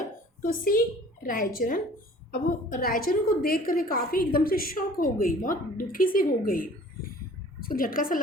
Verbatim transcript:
to see Raicharan. अब वो रायचरण को देख कर काफ़ी एकदम से शॉक हो गई, बहुत दुखी सी हो गई, उसको झटका सा